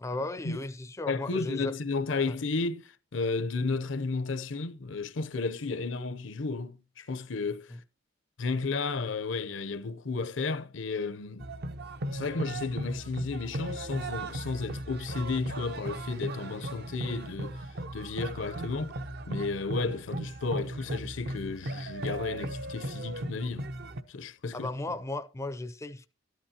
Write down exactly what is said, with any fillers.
Ah bah oui, oui, c'est sûr. À Moi, cause de j'ai... notre ouais. sédentarité, euh, de notre alimentation. Euh, je pense que là-dessus, il y a énormément qui joue, hein. Je pense que rien que là, euh, ouais, il y a, il y a beaucoup à faire. Et euh, c'est vrai que moi, j'essaie de maximiser mes chances sans, sans être obsédé, tu vois, par le fait d'être en bonne santé et de, de vieillir correctement. Mais euh, ouais, de faire du sport et tout, ça, je sais que je, je garderai une activité physique toute ma vie, hein. Ça, je suis Ah presque bah sûr. moi, moi, moi, j'essaye